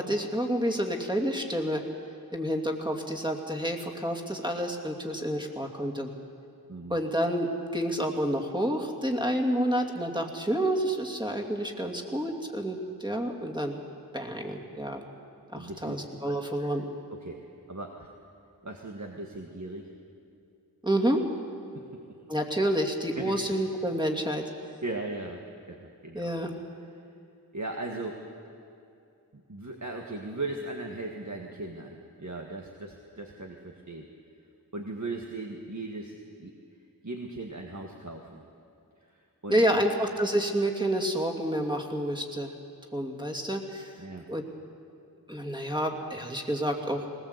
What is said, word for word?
hatte ich irgendwie so 'ne kleine Stimme im Hinterkopf, die sagte: „Hey, verkauf das alles und tu's in 'n Sparkonto.“ Mhm. Und dann ging's aber noch hoch den einen Monat und dann dachte ich: „Ja, das ist ja eigentlich ganz gut“ und ja, und dann bang, ja, achttausend Dollar verloren. Okay, aber warst du dann 'n bisschen gierig? Mhm. Natürlich, die Ursünde der Menschheit. Ja, ja, ja, genau. Ja. Ja, also w ah, okay, du würdest anderen helfen, deinen Kindern. Ja, das das das kann ich verstehen. Und du würdest denen jedes j jedem Kind ein Haus kaufen. Ja, Und ja, einfach, dass ich mir keine Sorgen mehr machen müsste drum, weißt du? Ja. Und na ja, ehrlich gesagt auch